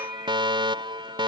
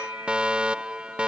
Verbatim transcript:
(no speech)